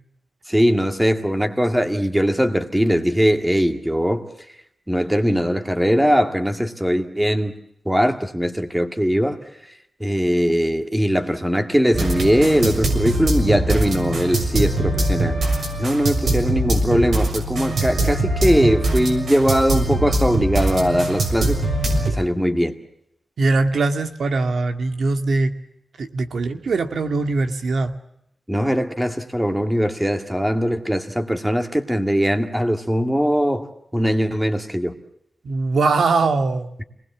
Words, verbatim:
Sí, no sé, fue una cosa, y yo les advertí, les dije, hey, yo no he terminado la carrera, apenas estoy en cuarto semestre, creo que iba, eh, y la persona que les envié el otro currículum ya terminó, él sí es profesional. No, no me pusieron ningún problema, fue como ca- casi que fui llevado un poco hasta obligado a dar las clases y salió muy bien. ¿Y eran clases para niños de, de, de colegio? ¿Era para una universidad? No, era clases para una universidad, estaba dándole clases a personas que tendrían a lo sumo un año menos que yo. ¡Wow!